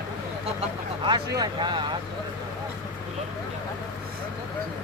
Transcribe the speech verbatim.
हा शिवाय